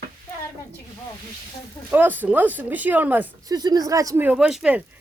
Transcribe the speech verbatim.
Ermençi gibi olmuş. Olsun olsun bir şey olmaz. Süsümüz kaçmıyor boş ver.